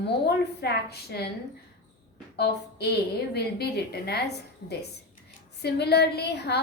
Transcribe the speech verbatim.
mole fraction of A will be written as this. Similarly, हम